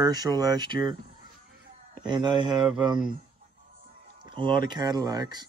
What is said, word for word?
commercial last year, and I have um, a lot of Cadillacs.